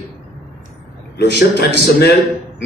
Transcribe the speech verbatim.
Le chef traditionnel